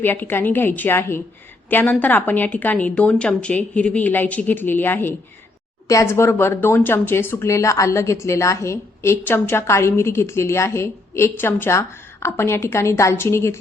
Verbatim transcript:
या ठिकाणी घ्यायची आहे। त्यानंतर आपण या ठिकाणी दोन चमचे हिरवी इलायची घेतलेली आहे। त्याचबरोबर दोन चमचे सुकलेलं आलं घेतलेलं आहे, एक चमचा काळी मिरी घेतलेली आहे, एक चमचा आपण या ठिकाणी दालचिनी घेतली